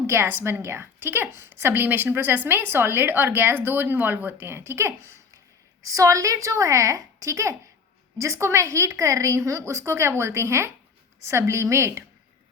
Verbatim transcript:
Gas बन गया, ठीक है। सब्लिमेशन प्रोसेस में सॉलिड और गैस दो इन्वॉल्व होते हैं, ठीक है। सॉलिड जो है, ठीक है, जिसको मैं हीट कर रही हूँ उसको क्या बोलते हैं, सब्लिमेट।